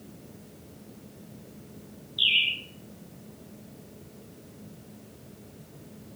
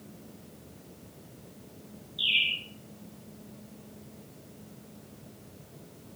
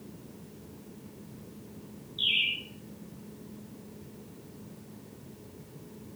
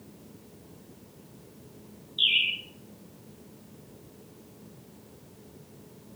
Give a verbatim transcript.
(no speech)